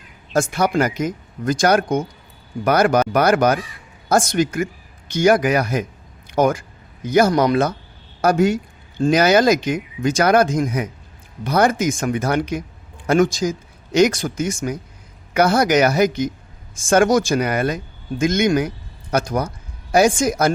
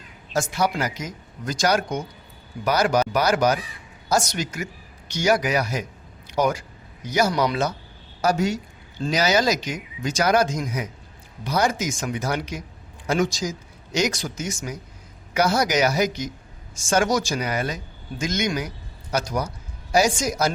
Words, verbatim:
स्थापना के विचार को बार बार बार बार अस्वीकृत किया गया है और यह मामला अभी न्यायालय के विचाराधीन है। भारतीय संविधान के अनुच्छेद एक सौ तीस में कहा गया है कि सर्वोच्च न्यायालय दिल्ली में अथवा ऐसे